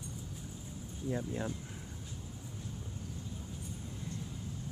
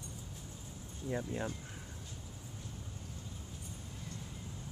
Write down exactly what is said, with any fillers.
Yep, yep.